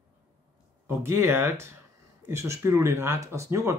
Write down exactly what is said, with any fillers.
A gé el-t és a spirulinát azt nyugodtan